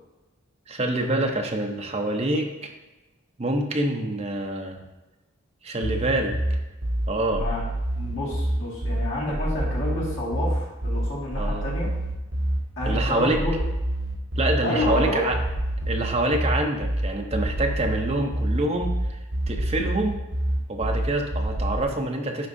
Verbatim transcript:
خلي بالك عشان اللي حواليك ممكن آه، خلي بالك. اه يعني بص بص يعني عندك مثلا كباب الصواف اللي قصاد الناحية اه التانية. أنا اللي كنت حواليك، بطلب. لا ده اللي أيوه حواليك أه. ع... اللي حواليك عندك، يعني انت محتاج تعمل لهم كلهم، تقفلهم، وبعد كده تبقى هتعرفهم ان انت تفتح